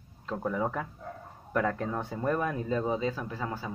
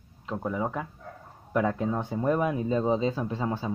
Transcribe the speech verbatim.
con cola loca para que no se muevan, y luego de eso empezamos a